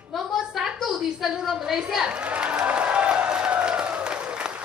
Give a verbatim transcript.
Nomor satu di seluruh Malaysia.